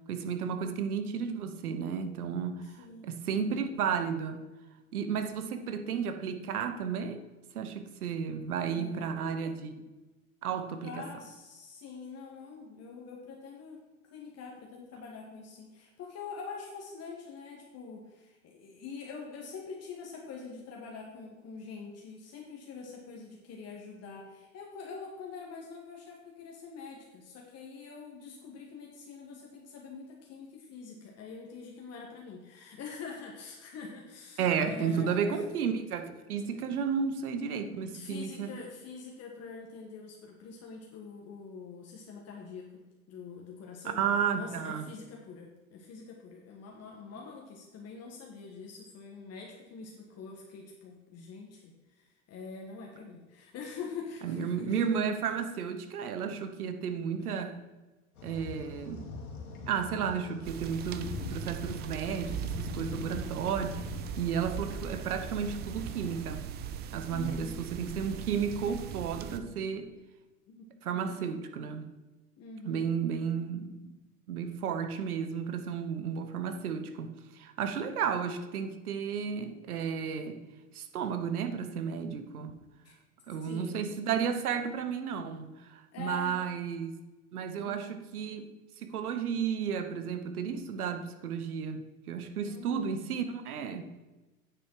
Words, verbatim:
Conhecimento é uma coisa que ninguém tira de você, né, então é Sim. sempre válido. E mas você pretende aplicar também? Você acha que você vai ir pra área de Ah, autoaplicação? sim, não, não. Eu, eu pretendo clinicar, pretendo trabalhar com isso, sim. Porque eu, eu acho fascinante, né? Tipo, e, e eu, eu sempre tive essa coisa de trabalhar com, com gente, sempre tive essa coisa de querer ajudar. Eu, co- eu, quando era mais nova, eu achava que eu queria ser médica. Só que aí eu descobri que medicina você tem que saber muita química e física. Aí eu entendi que não era pra mim. É, tem tudo a ver com É, química. Física já não sei direito, mas química Física, física para entender os, principalmente o, o sistema cardíaco do, do coração. ah, Nossa, tá. é física pura. É física pura. É uma, uma, uma maluquice. Também não sabia disso. Foi um médico que me explicou. Eu fiquei tipo, gente, é, não é para mim. A minha, minha irmã é farmacêutica, ela achou que ia ter muita. é, Ah, sei lá, ela achou que ia ter muito processos médicos, essas coisas, laboratório. E ela falou que é praticamente tudo química. As matérias, Uhum, você tem que ser um químico foda pra ser farmacêutico, né? uhum, Bem, bem, bem forte mesmo para ser um, um bom farmacêutico. Acho legal, acho que tem que ter é, estômago, né, para ser médico. Eu não sei sim. se daria certo para mim, não. É, Mas, mas eu acho que psicologia, por exemplo, eu teria estudado psicologia, porque eu acho que o estudo em uhum. si não é.